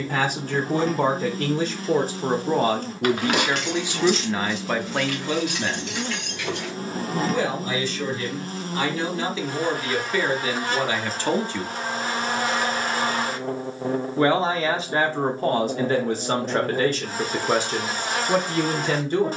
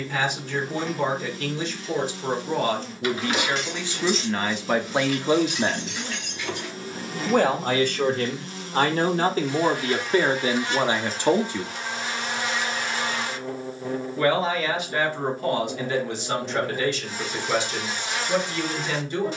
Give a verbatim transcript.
A passenger who embarked at English ports for abroad would be carefully scrutinized by plainclothesmen. Well, I assured him, I know nothing more of the affair than what I have told you. Well, I asked after a pause, and then with some trepidation put the question, what do you intend doing?